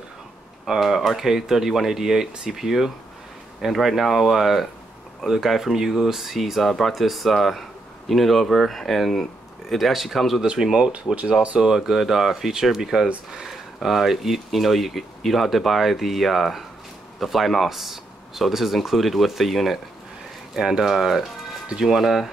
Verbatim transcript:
uh, R K thirty-one eighty-eight C P U, and right now uh, the guy from Ugoose, he's uh, brought this uh, unit over, and it actually comes with this remote, which is also a good uh, feature because uh, you, you know you, you don't have to buy the uh, the fly mouse, so this is included with the unit. And uh, did you want to